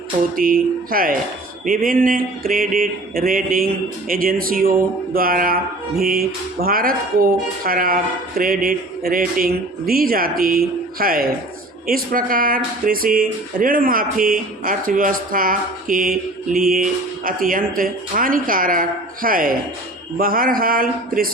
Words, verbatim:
होती है। विभिन्न क्रेडिट रेटिंग एजेंसियों द्वारा भी भारत को खराब क्रेडिट रेटिंग दी जाती है। इस प्रकार कृषि ऋण माफी अर्थव्यवस्था के लिए अत्यंत हानिकारक है। बहरहाल कृषि